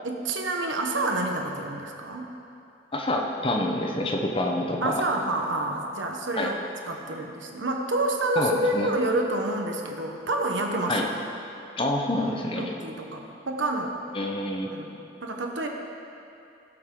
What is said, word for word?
え、ちなみに朝は何食べてるんですか？朝、パンですね。食パンとか。朝はパン、ああ、じゃあ、それをはい。使ってるんですね。まあ、トースターのそうですね。種類にもよると思うんですけど、多分焼けまはい。すよ。ああ、そうなんですクッね。キーとか。他の、ええ。うん。なんか、たとえ